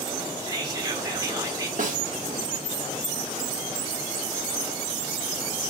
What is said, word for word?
Please do bear behind me.